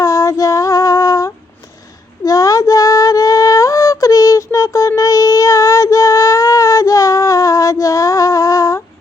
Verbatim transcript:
રાજા જા જા રે ઓ કૃષ્ણ કનૈયા જા જા જા